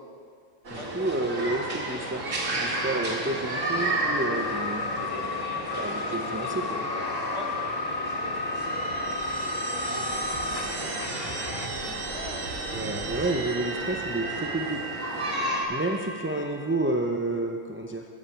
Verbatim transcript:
Du coup, euh, il y a aussi des histoires aux États-Unis où euh, elle était financée, quoi. Voilà, le niveau de stress, il est très élevé. Même ceux qui ont un niveau, euh, comment dire,